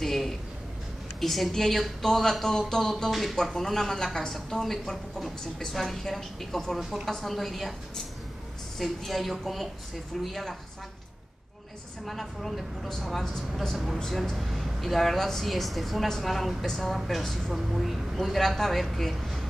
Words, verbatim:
este, y sentía yo toda, todo, todo, todo mi cuerpo, no nada más la cabeza, todo mi cuerpo como que se empezó a aligerar, y conforme fue pasando el día, sentía yo cómo se fluía la sangre. Esa semana fueron de puros avances, puras evoluciones, y la verdad sí, este, fue una semana muy pesada, pero sí fue muy, muy grata ver que